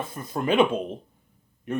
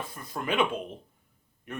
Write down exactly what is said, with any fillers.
f- formidable. You